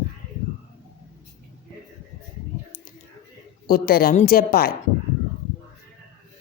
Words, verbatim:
ഉത്തരം ജപ്പാൻ.